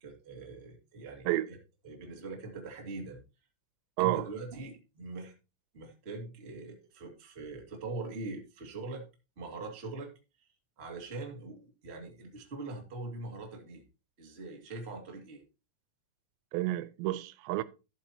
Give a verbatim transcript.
ك آآ يعني أيوه. آآ بالنسبة لك أنت تحديدًا، أنت آه. دلوقتي مح محتاج آآ ف في تطوّر إيه في شغلك، مهارات شغلك علشان و يعني الأسلوب اللي هتطوّر بيه مهاراتك دي إزاي، شايفه عن طريق إيه؟ آآ بُص هاقول لك